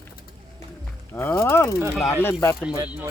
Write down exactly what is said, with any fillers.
เออหลานเล่นแบดกันหมด